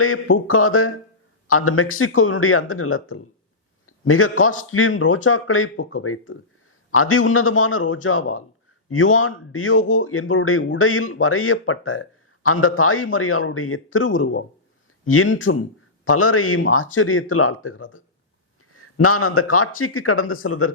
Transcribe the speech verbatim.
பூக்காத அந்த மெக்சிகோவினுடைய அந்த நிலத்தில் மிக காஸ்ட்லியின் ரோஜாக்களை பூக்க வைத்து அதி உன்னதமான ரோஜாவால் யுவான் டியோகோ என்பவருடைய உடையில் வரையப்பட்ட அந்த தாய் மரியாளுடைய திருவுருவம் இன்றும் பலரையும் ஆச்சரியத்தில் ஆழ்த்துகிறது. நான் அந்த காட்சிக்கு கடந்து செல்வதற்கு